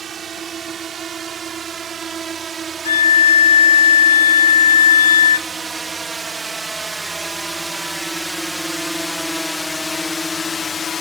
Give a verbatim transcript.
(no speech)